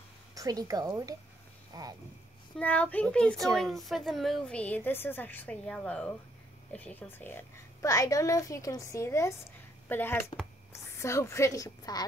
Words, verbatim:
pretty gold. And now Pink P's going for the movie. This is actually yellow, if you can see it. But I don't know if you can see this, but it has so pretty pattern.